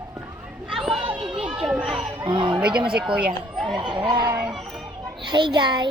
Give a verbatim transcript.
Ako, video mo. Um, video mo si Kuya. Hi. Hey guys.